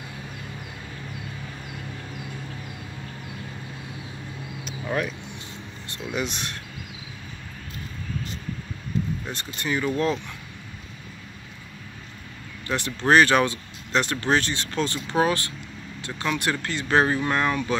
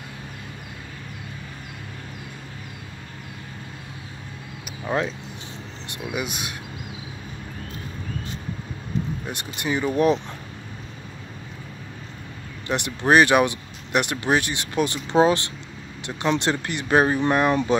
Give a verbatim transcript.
All right, so let's let's continue to walk. That's the bridge I was that's the bridge you're supposed to cross to come to the Peaceberry Mound, but